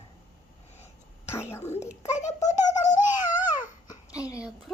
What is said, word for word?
다 연비까지 묻어놓은 거야. 아이라 옆으로.